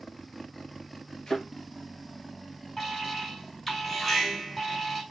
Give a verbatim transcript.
(no speech)